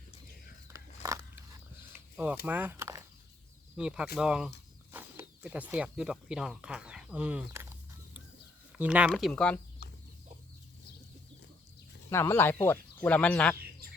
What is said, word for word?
ออกมามีผักดองเป็นตะเสียบอยู่ดอกพี่น้องค่ะอืมมีน้ำมันถิ่มก่อนน้ำมันหลายโพดกูละมันนัก